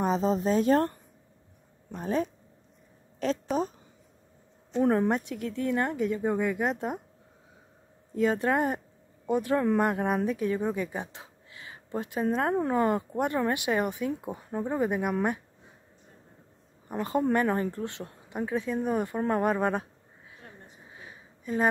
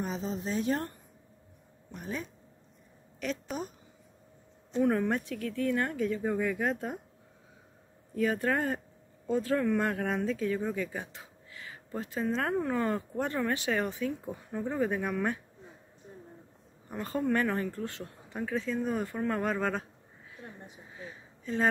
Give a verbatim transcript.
A dos de ellos, ¿vale? Estos, uno es más chiquitina, que yo creo que es gata, y otra, otro es más grande, que yo creo que es gato. Pues tendrán unos cuatro meses o cinco, no creo que tengan más. A lo mejor menos incluso, están creciendo de forma bárbara.